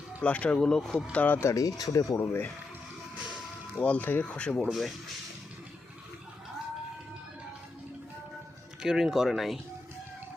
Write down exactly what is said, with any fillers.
প্লাস্টারগুলো খুব তাড়াতাড়ি ছুটে পড়বে, ওয়াল থেকে খসে পড়বে। কিউরিং করে নাই।